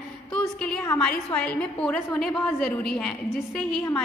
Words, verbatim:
तो उसके लिए हमारी सॉइल में पोरस होने बहुत ज़रूरी है, जिससे ही हमारी